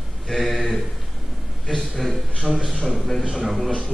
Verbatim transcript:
Eh, es, eh, son, estos solamente son algunos puntos